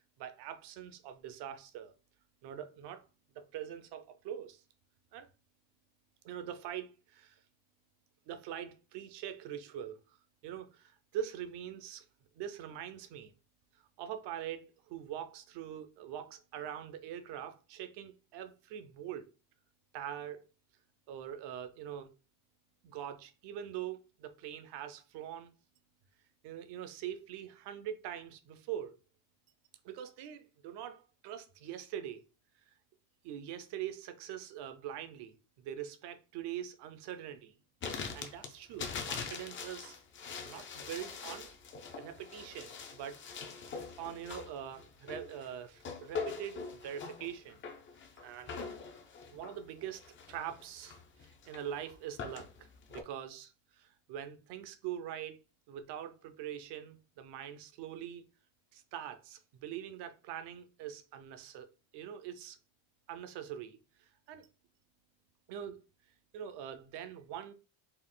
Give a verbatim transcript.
by absence of disaster, not not the presence of applause. And you know the fight the flight pre-check ritual, you know this remains this reminds me of a pilot who walks through walks around the aircraft checking every bolt, tire, or uh, you know gauge, even though the plane has flown you know, you know safely one hundred times before, because they do not trust yesterday yesterday's success uh, blindly. They respect today's uncertainty. And that's true. Confidence is not built on repetition, but on you know uh, re- uh, repeated verification. And one of the biggest traps in a life is luck, because when things go right without preparation, the mind slowly starts believing that planning is unnecessary. You know, it's unnecessary, and you know, you know. Uh, then one